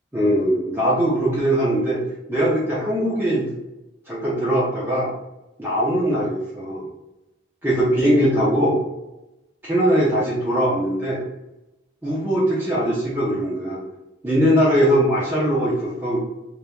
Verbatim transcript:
음 나도 그렇게 생각하는데 내가 그때 한국에 잠깐 들어갔다가 나오는 날이었어. 그래서 비행기를 타고 캐나다에 다시 돌아왔는데 우버 택시 아저씨가 그러는 거야. 니네 나라에서 마샬로가 있었어.